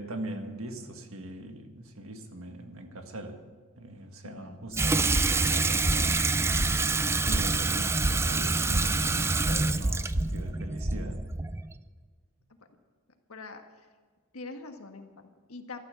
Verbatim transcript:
También listo, sí, sí listo, me, me encarcela. Eh, o sea, justo... de felicidad. Bueno, para... tienes razón en parte. Y